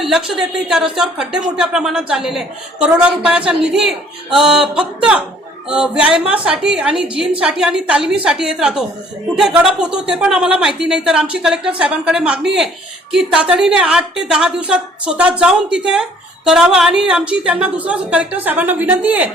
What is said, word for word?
लक्ष देत नाही, त्या रस्त्यावर खड्डे मोठ्या प्रमाणात झालेले आहे। करोडो रुपयाचा निधी फक्त व्यायामासाठी आणि जिमसाठी आणि तालिमीसाठी येत राहतो, कुठे गडप होतो ते पण आम्हाला माहिती नाही। तर आमची कलेक्टर साहेबांकडे मागणी आहे की तातडीने आठ ते दहा दिवसात स्वतः जाऊन तिथे करावं, आणि आमची त्यांना दुसरं कलेक्टर साहेबांना विनंती आहे